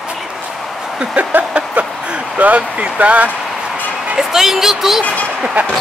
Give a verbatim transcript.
Toda quitada. Estoy en YouTube.